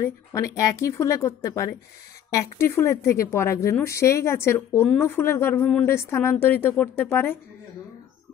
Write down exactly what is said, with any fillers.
মানে একই ফুলে করতে পারে। একটি ফুলের থেকে পরাগরেণু সেই গাছের অন্য ফুলের গর্ভমুণ্ডে স্থানান্তরিত করতে পারে।